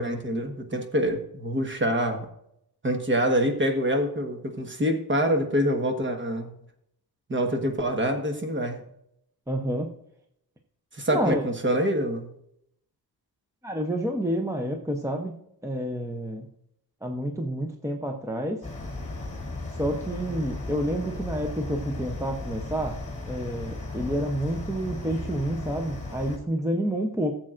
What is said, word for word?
entendeu? Eu tento pe- rushar ranqueada ali, pego ela que eu, que eu consigo, paro, depois eu volto na, na outra temporada, assim vai. Aham. Você sabe como é que Cara, funciona aí, Leandro? cara, eu já joguei uma época, sabe? É, há muito, muito tempo atrás. Só que eu lembro que na época que eu fui tentar começar, é, ele era muito pay to win, sabe? Aí isso me desanimou um pouco.